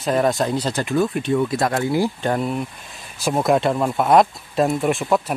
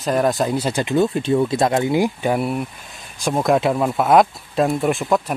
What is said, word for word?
Saya rasa ini saja dulu video kita kali ini, dan semoga ada manfaat, dan terus support channel